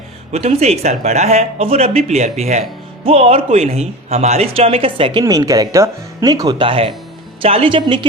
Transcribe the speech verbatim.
वो तुमसे एक साल बड़ा है और वो रग्बी प्लेयर भी है। वो और कोई नहीं, हमारे इस ड्रामे का सेकंड मेन कैरेक्टर निक होता है। चार्ली जब निक